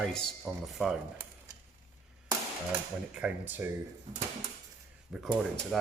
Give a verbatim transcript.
space on the phone uh, when it came to recording today.